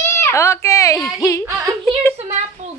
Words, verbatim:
Okay. Daddy, uh, um, here's some apples.